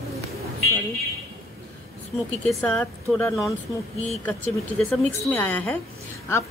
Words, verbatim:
Sorry smoky के साथ थोड़ा नॉन स्मोकी कच्चे मिट्टी जैसा मिक्स में आया है। आप